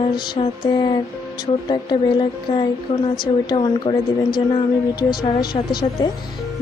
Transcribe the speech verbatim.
আর সাথে ছোট্ট একটা বেল আইকন আছে, ওইটা অন করে দিবেন যেন আমি ভিডিও ছাড়ার সাথে সাথে